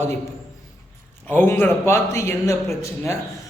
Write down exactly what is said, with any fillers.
பாதிப்பு. அவங்கள பார்த்து என்ன பிரச்சனை,